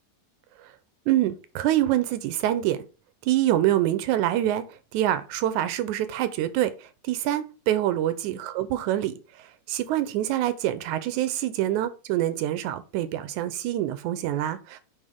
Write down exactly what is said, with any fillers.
嗯，可以问自己三点：第一，有没有明确来源？第二，说法是不是太绝对？第三，背后逻辑合不合理？习惯停下来检查这些细节呢，就能减少被表象吸引的风险啦。